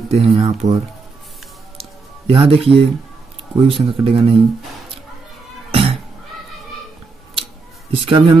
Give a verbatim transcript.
देखते हैं यहाँ पर, यहाँ देखिए कोई भी संख्या कटेगा नहीं। इसका भी हम